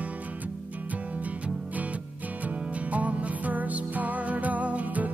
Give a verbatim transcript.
On the first part of the